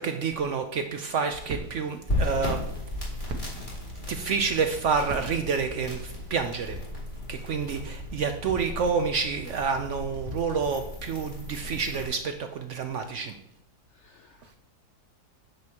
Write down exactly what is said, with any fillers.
che dicono che è più facile, che è più uh, difficile far ridere che piangere, che quindi gli attori comici hanno un ruolo più difficile rispetto a quelli drammatici.